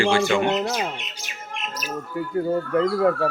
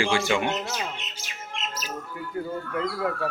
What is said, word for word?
వచ్చాము.